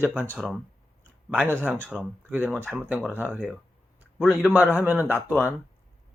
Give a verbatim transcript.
재판처럼 마녀사냥처럼 그렇게 되는 건 잘못된 거라 생각을 해요. 물론 이런 말을 하면은 나 또한